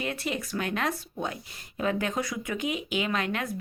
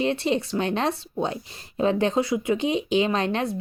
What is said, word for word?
পেয়েছি x minus Y. এবার দেখো সূত্র কি, এ মাইনাস